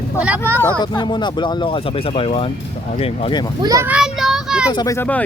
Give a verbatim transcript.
Wala pa ako. Shoutout mo muna, Bulacan Local, sabay-sabay. One, okay, okay. Bulacan Local! Ito, sabay-sabay.